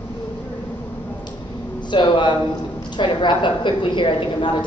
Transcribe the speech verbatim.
So um, try to wrap up quickly here. I think I'm out of